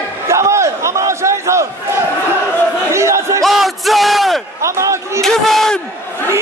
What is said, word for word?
Come on, I'm out of Wahnsinn! Gewinn!